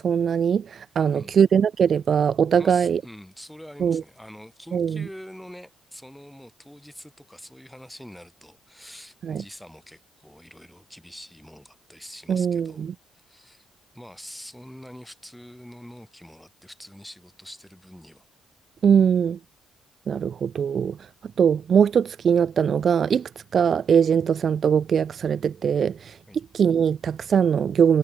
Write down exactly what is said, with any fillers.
そんなに、あの、うん。急でなければ、おま、す互いうん、それはありうん、ますね。あの、緊うん。急のね、その、もう当日とかそういう話になると、はい。時差も結構いろいろ厳しいもんがあったりしうますけど、ん。まあ、そんなに普通の納期もらって普通に仕事してる分には。うん。なるほど。あと、もう一つ気になったのが、いくつかエージェントさんとご契約されてて、はい。一気にたくさんの業務